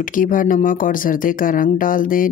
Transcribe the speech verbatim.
चुटकी भर नमक और जर्दे का रंग डाल दें।